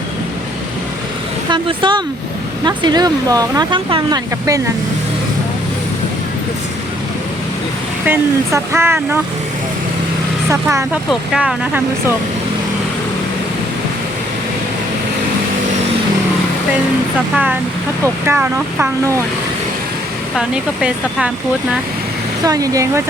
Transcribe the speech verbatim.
ท่านผู้ชมนักสิลืมบอกเนาะทั้งฟังนั่นก็เป็นอันเป็นสะพานเนาะสะพานพระปกเกล้านะท่านผู้ชมเป็นสะพานพระปกเกล้าเนาะฟังโน่นฝั่งนี้ก็เป็นสะพานพุทธนะช่วงเย็นๆก็จะ